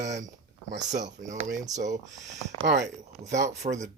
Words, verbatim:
myself, you know what I mean? So, all right, without further